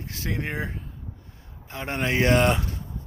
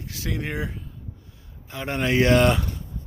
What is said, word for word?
Seen here out on a uh,